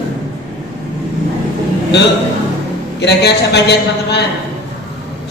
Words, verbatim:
Tuh, kira-kira siapa aja teman-teman?